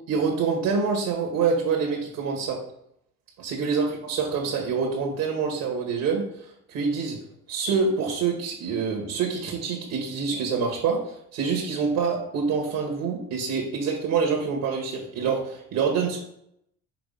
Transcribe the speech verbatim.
Ils retournent tellement le cerveau. Ouais, tu vois, les mecs qui commandent ça. C'est que les influenceurs comme ça, ils retournent tellement le cerveau des jeunes qu'ils disent, ceux, pour ceux qui, euh, ceux qui critiquent et qui disent que ça marche pas, c'est juste qu'ils n'ont pas autant faim que vous et c'est exactement les gens qui vont pas réussir. Ils leur, ils leur donnent